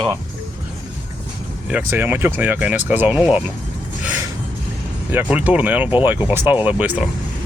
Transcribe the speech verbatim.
Як це я матюк ніякий не сказав, ну ладно. Я культурний, а ну по лайку поставили швидко.